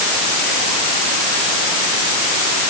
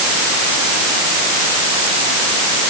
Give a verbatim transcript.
(no speech)